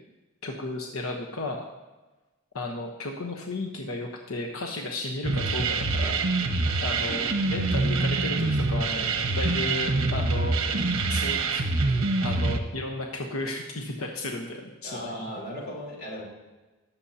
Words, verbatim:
曲選ぶか、あの曲の雰囲気が良くて歌詞がしみるかどうかだから、あのレンタルに行かれてる時とかはね、だいぶあのそうあのいろんな曲聴いてたりするんだよね。ああ、なるほどね。